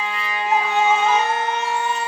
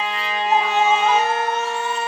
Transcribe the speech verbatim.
(no speech)